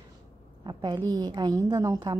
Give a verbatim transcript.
A pele ainda não tá